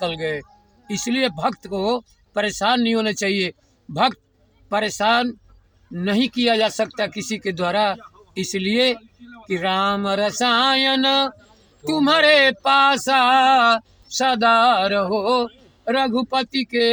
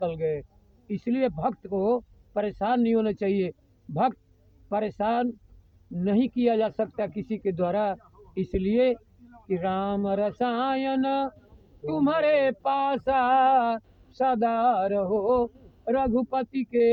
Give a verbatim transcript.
तल गए। इसलिए भक्त को परेशान नहीं होना चाहिए। भक्त परेशान नहीं किया जा सकता किसी के द्वारा, इसलिए कि राम रसायन तुम्हारे पासा सदा रहो रघुपति के